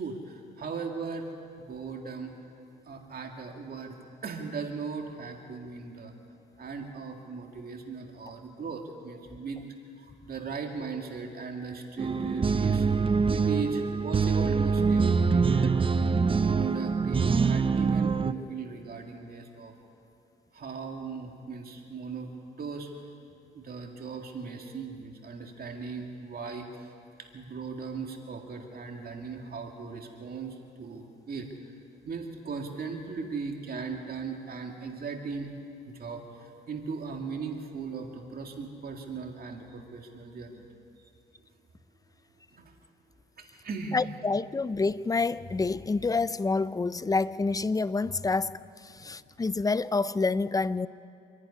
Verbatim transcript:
food. However, boredom uh, at uh, work does not have to mean the end of motivational or growth. Means with the right mindset and the strategies, it is possible to stay motivated, productive, and even fulfilled regarding less of how means monotonous the jobs may seem. Means understanding why boredom occurs and learning how to respond to it means constantly can turn an exciting job into a meaningful of the person, personal and the professional journey. I try to break my day into a small goals like finishing a one task as well of learning a new